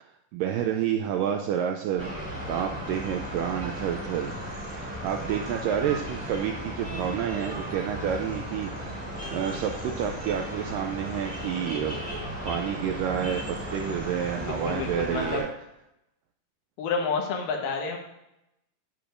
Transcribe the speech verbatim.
बह रही हवा सरासर, कांपते हैं प्राण थर थर। आप देखना चाह रहे हैं इसमें कवि की जो भावनाएं हैं वो कहना चाह रही हैं कि अ, सब कुछ आपकी आंखों के सामने है कि अ, पानी गिर रहा है, पत्ते हिल रहे हैं, बिल्कुल हवाएं बह बिल्कुल रही है। मतलब पूरा मौसम बता रहे हैं।